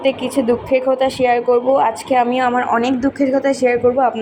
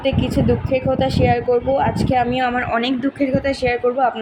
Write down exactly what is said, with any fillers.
কিছু দুঃখের কথা শেয়ার করব। আজকে আমি আমার অনেক দুঃখের কথা শেয়ার করব।